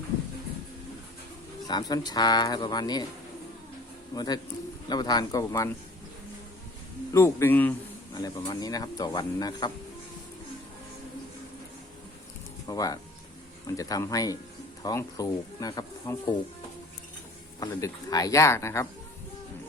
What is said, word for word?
สามช้อนชาประมาณนี้เมื่อถ้ารับประทานก็ประมาณลูกหนึ่งอะไรประมาณนี้นะครับต่อวันนะครับเพราะว่ามันจะทำให้ท้องผูกนะครับท้องผูกผลดึกถ่ายยากนะครับ